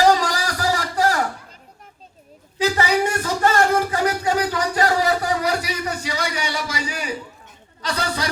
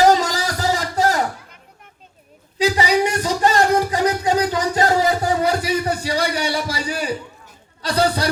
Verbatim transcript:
मला असं वाटतं की त्यांनी सुद्धा अजून कमीत कमी दोन चार वर्ष वर्ष इथं सेवा घ्यायला पाहिजे असं